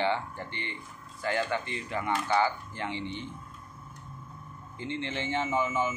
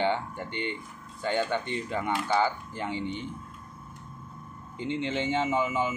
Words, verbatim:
Ya, jadi saya tadi udah ngangkat yang ini. Ini nilainya nol nol